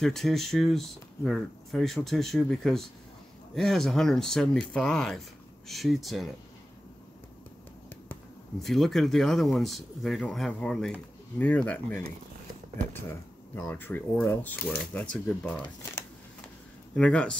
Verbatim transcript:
their tissues, their facial tissue, because it has one hundred seventy-five sheets in it. If you look at the other ones, they don't have hardly near that many at uh, Dollar Tree or elsewhere. That's a good buy. And I got